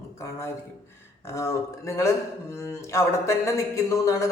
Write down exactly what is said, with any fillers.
കാണാതിരിക്കും. നിങ്ങൾ അവിടെ തന്നെ നിൽക്കുന്നു എന്നാണ്